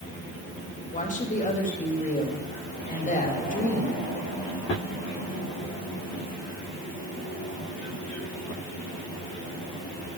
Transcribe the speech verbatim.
Why should the others be real and that a dream?